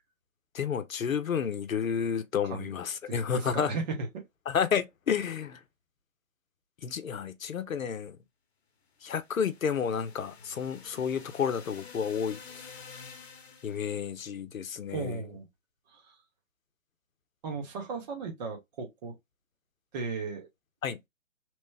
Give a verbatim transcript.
でも十分いると思います。ですかね。はい。いちいや、いちがくねん、ひゃくいてもなんか、そんそういうところだと僕は多いイメージですおね。お。あの、佐原さんのいた高校ってはい。